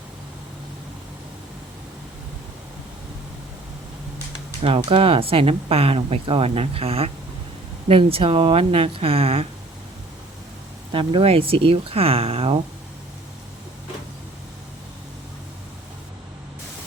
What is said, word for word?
เราก็ใส่น้ำปลาลงไปก่อนนะคะหนึ่งช้อนนะคะตามด้วยซีอิ๊วขาว